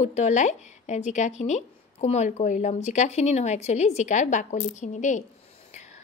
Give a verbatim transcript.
উতলাই জিকাখিনি কোমল কৰি লম জিকাখিনি নহয় একচুয়ালি জিকাৰ বাকলিখিনি দেই